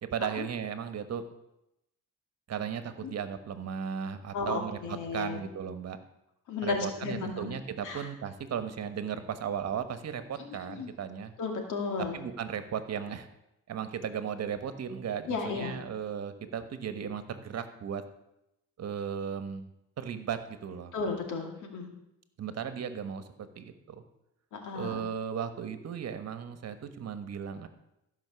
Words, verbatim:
Ya pada akhirnya ya emang dia tuh katanya takut Mhm. dianggap lemah atau Oh, oke. merepotkan gitu loh, Mbak. Bener sih Merepotkan ya memang. tentunya kita pun pasti kalau misalnya denger pas awal-awal pasti repot Mhm kan mhm. kitanya. Betul Tapi betul. bukan repot yang emang kita gak mau direpotin, enggak. Iya Maksudnya, iya. eee, kita tuh jadi emang tergerak buat, mmm, terlibat gitu loh. Betul betul, mhm. Sementara dia gak mau seperti itu. Heeh. Eee, waktu itu ya emang saya tuh cuman bilang